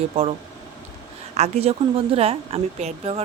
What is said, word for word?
পড়ো। আগে যখন বন্ধুরা আমি প্যাড ব্যবহার